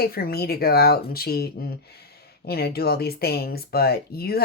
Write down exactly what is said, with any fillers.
for me to go out and cheat and, you know, do all these things, but you